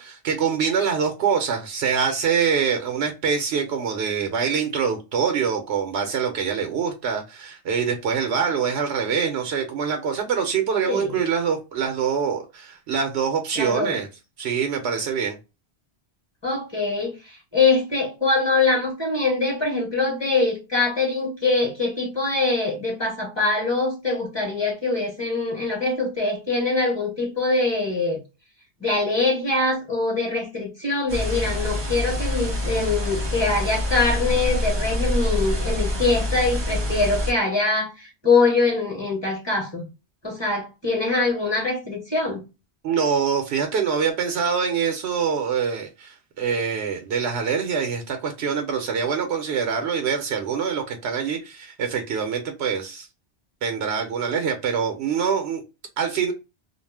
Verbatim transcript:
que combinan las dos cosas. Se hace una especie como de baile introductorio con base a lo que a ella le gusta, eh, y después el bal, o es al revés, no sé cómo es la cosa, pero sí podríamos Sí, incluir las dos, las dos, las dos las dos. opciones. Sí, me parece bien. Ok. Este, cuando hablamos también de, por ejemplo, del catering, ¿qué, qué tipo de, de pasapalos te gustaría que hubiesen en la fiesta? ¿Ustedes tienen algún tipo de, de alergias o de restricción de, mira, no quiero que, mi- en- que haya carne de res en mi, en mi fiesta y prefiero que haya pollo en, en tal caso? O sea, ¿tienes alguna restricción? No, fíjate, no había pensado en eso, eh, eh, de las alergias y estas cuestiones, pero sería bueno considerarlo y ver si alguno de los que están allí efectivamente pues tendrá alguna alergia, pero no, mm, al fin.